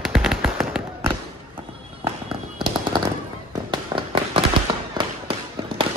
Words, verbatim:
(no speech)